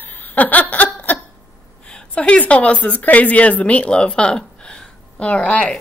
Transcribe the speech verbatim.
So he's almost as crazy as the meatloaf, huh? All right.